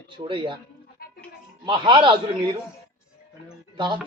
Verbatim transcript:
చూడయ్యా, మహారాజులు మీరు, దాసు